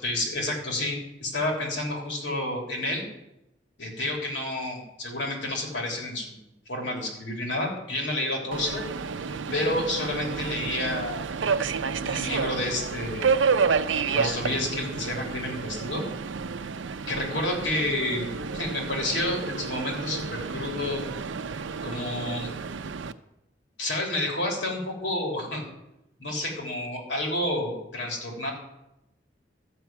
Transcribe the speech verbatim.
Entonces, exacto, sí. Estaba pensando justo en él. Eh, te digo que no, seguramente no se parecen en su forma de escribir ni nada, porque yo no he leído a Tolstoy, pero solamente leía Próxima estación, el libro de este Pedro de Valdivia, Dostoyevski, el que se llama Crimen y Castigo, que recuerdo que me pareció en su momento súper crudo, como, ¿sabes? Me dejó hasta un poco, no sé, como algo trastornado.